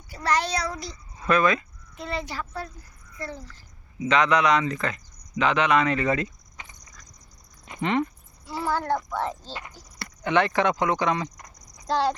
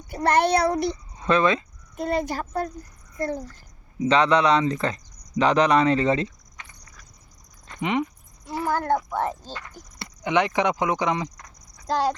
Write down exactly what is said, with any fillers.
बाई एवढी. होय बाई. तिला झापर चल. दादाला आणली काय? दादाला आणली गाडी. हम्म मला पाहिजे. लाईक करा, फॉलो करा. मग काय